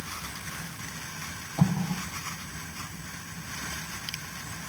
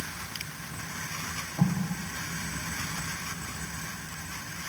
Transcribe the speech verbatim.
(no speech)